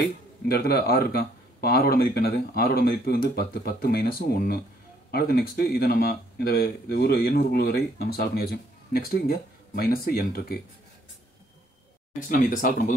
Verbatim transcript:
இந்த இடத்துல ஆறு இருக்கா, இப்போ ஆறோட மதிப்பு என்னது, ஆறோட மதிப்பு வந்து பத்து, பத்து மைனஸும் ஒன்று. அடுத்து நெக்ஸ்ட்டு இதை நம்ம இந்த இது ஒரு எண்ணூறு குழு வரை நம்ம சால்வ் பண்ணியாச்சு. நெக்ஸ்ட்டு இங்கே மைனஸ் என் இருக்குது. நெக்ஸ்ட் நம்ம இதை சால்வ் பண்ணும்போது